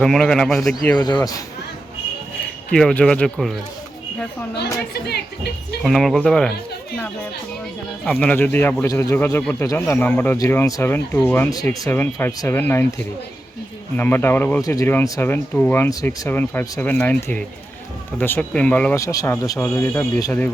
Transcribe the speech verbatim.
মনে করেন আপনার সাথে কীভাবে যোগাযোগ কীভাবে যোগাযোগ করবে? ফোন নাম্বার বলতে পারেন? আপনারা যদি আপুরের সাথে যোগাযোগ করতে চান তার নাম্বারটা zero one seven two one six seven five seven nine three. নাম্বারটা আবারও বলছি zero one seven two one six seven five seven nine three. তো দর্শক, প্রেম ভালোবাসা সাহায্য সহযোগিতা বিয়ে শাদী